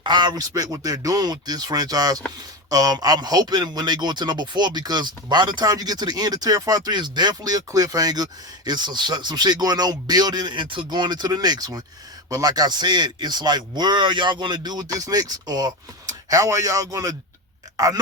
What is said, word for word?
I respect what they're doing with this franchise. Um, I'm hoping when they go into number four, because by the time you get to the end of Terrifier three, it's definitely a cliffhanger. It's a, some shit going on building into going into the next one. But like I said, it's like, where are y'all going to do with this next? Or how are y'all going to... I know